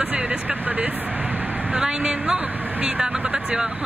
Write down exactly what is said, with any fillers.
私嬉しかったです。来年のリーダーの子たちは